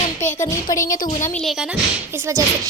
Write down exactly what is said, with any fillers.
पे करनी पड़ेंगे तो वो ना मिलेगा ना, इस वजह से।